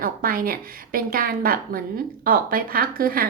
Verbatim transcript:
ออกไปเนี่ยเป็นการแบบเหมือนออกไปพักคือห่าง